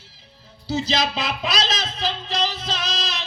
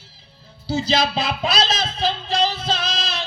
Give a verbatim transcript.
तुझ्या बापाला समजावून सांग